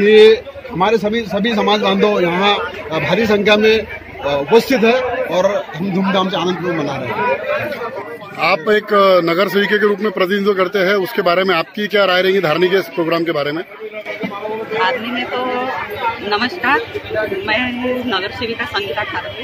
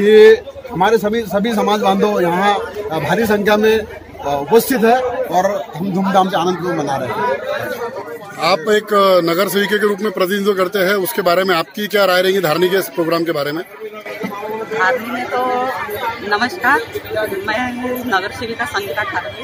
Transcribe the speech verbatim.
ये हमारे सभी सभी समाज बांधव यहाँ भारी संख्या में उपस्थित है और हम धूमधाम से आनंदपूर्वक मना रहे हैं। आप एक नगर सेविका के रूप में प्रतिनिधित्व करते हैं, उसके बारे में आपकी क्या राय रहेगी धारनी के इस प्रोग्राम के बारे में? धारनी में तो नमस्कार, मैं नगर सेविका संगीता खारवी